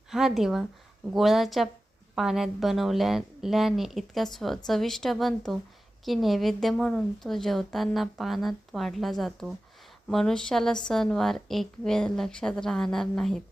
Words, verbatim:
हा दिवा गुळाच्या पाण्यात बनवल्याने इतका स्व चविष्ट बनतो की नैवेद्य म्हणून तो जेवताना पानात वाढला जातो. मनुष्याला सणवार एक वेळ लक्षात राहणार नाहीत,